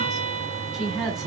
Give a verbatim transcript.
She had